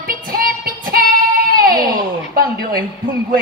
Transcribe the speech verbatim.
Piche, piche. Oh, bang dia orang pun gue.